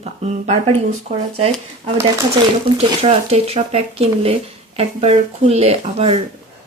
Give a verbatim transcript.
বারবার ইউজ করা যায়। আবার দেখা যায় এরকম টেট্রা টেট্রা প্যাক কিনলে একবার খুললে আবার